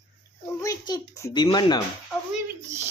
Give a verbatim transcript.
dimmer নাম